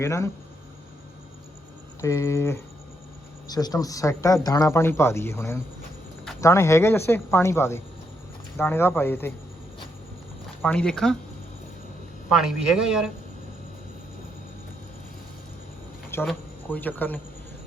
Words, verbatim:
ਇਹਨਾਂ ਨੂੰ ਤੇ ਸਿਸਟਮ ਸੈੱਟ ਹੈ। ਦਾਣਾ ਪਾਣੀ ਪਾ ਦਈਏ ਹੁਣ ਇਹਨੂੰ। ਦਾਣੇ ਹੈਗੇ ਜੱਸੇ, ਪਾਣੀ ਪਾ ਦੇ। ਦਾਣੇ ਦਾ ਪਾਏ ਤੇ ਪਾਣੀ ਦੇਖਾਂ, ਪਾਣੀ ਵੀ ਹੈਗਾ ਯਾਰ। ਚਲੋ ਕੋਈ ਚੱਕਰ ਨਹੀਂ।